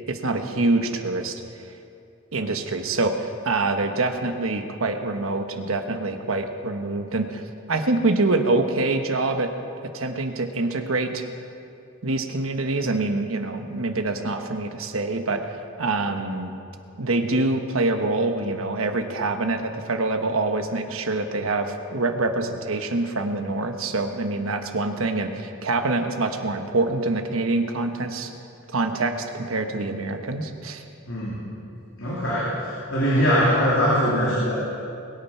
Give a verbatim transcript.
it's not a huge tourist industry. So uh, they're definitely quite remote and definitely quite removed. And I think we do an okay job at attempting to integrate these communities. I mean, you know, maybe that's not for me to say, but um, they do play a role. You know, every cabinet at the federal level always makes sure that they have rep representation from the North. So, I mean, that's one thing. And cabinet is much more important in the Canadian context, context compared to the Americans. Hmm. Okay. I mean, yeah, I've heard that.